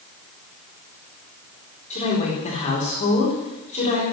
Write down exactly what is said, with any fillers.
Should I wake the household? Should I